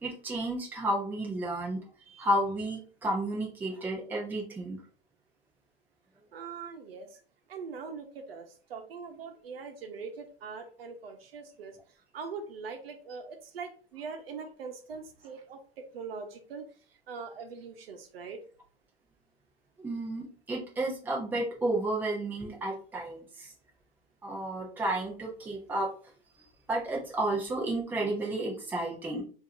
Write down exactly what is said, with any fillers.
It changed how we learned, how we communicated, everything. Ah, yes. And now look at us talking about A I generated art and consciousness. I would like, like, uh, it's like we are in a constant state of technological uh, evolutions, right? Mm, it is a bit overwhelming at times, uh, trying to keep up, but it's also incredibly exciting.